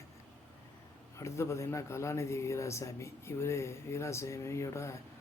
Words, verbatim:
அடுத்து பார்த்திங்கன்னா கலாநிதி வீராசாமி. இவர் வீராசாமியோட